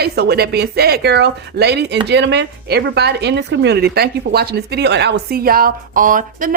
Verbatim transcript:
So with that being said, girls, ladies and gentlemen, everybody in this community, thank you for watching this video, and I will see y'all on the next